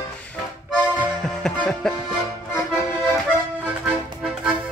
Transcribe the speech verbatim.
(no speech)